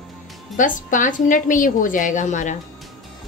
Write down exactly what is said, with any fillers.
बस पाँच मिनट में ये हो जाएगा हमारा।